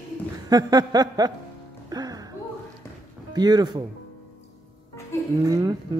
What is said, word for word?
Beautiful. Mm-hmm.